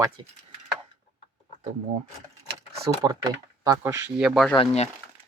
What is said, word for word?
Тому супорти також є бажання